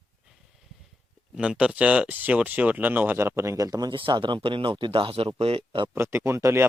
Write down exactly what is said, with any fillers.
नंतरच्या शेवट शेवटला नऊ हजारापर्यंत गेलं तर म्हणजे साधारणपणे नऊ ते दहा हजार रुपये प्रति क्विंटल या